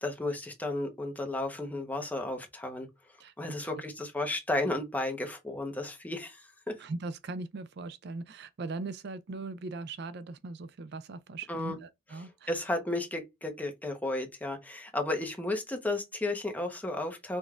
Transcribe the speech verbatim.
Das musste ich dann unter laufendem Wasser auftauen, weil das wirklich das war Stein und Bein gefroren, das Vieh. Das kann ich mir vorstellen. Aber dann ist halt nur wieder schade, dass man so viel Wasser Mhm. verschwendet, ne? Es hat mich ge ge ge gereut, ja. Aber ich musste das Tierchen auch so auftauen